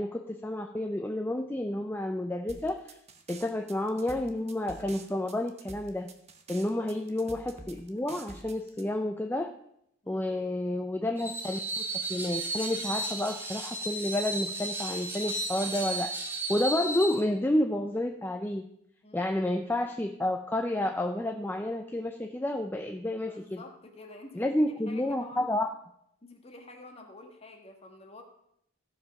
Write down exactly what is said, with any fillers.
كنت سامعة أخويا بيقول لمامتي إن هما المدرسة اتفقت معاهم، يعني إن هما كانوا في رمضان الكلام ده، إن هما هيجوا يوم واحد في الأسبوع عشان الصيام وكده، و... وده اللي هتخليهم التقييمات. أنا مش عارفة بقى بصراحة كل بلد مختلفة عن التاني في الحوار ده ولا لأ، وده برضو من ضمن بوظان التعليم. يعني ما ينفعش يبقى قرية أو بلد معينة كده ماشية كده وباقي الباقي ماشي كده، بالظبط كده، انت بتقولي لازم حاجة كلنا حاجة واحدة. انت بتقولي حاجة وانا بقول حاجة، فمن الواضح